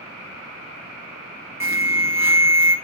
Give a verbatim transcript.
(no speech)